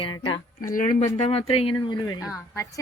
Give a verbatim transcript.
കേട്ടാ നല്ലോണം ബന്ധം മാത്രമേ ഇങ്ങനെ നൂല് വഴി പച്ച